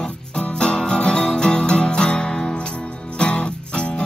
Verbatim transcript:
(no speech)